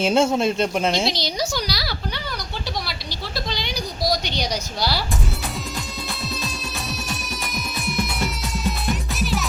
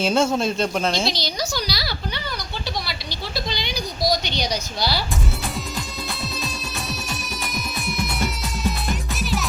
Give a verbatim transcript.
என்ன சொன்னிட்ட இப்ப நானே இப்ப நீ என்ன சொன்ன அப்பனா நான் உன்னை கூட்டி போக மாட்டேன். நீ கூட்டி போலனே எனக்கு போக தெரியாதா சிவா?